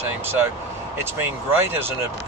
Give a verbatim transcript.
team. So it's been great as an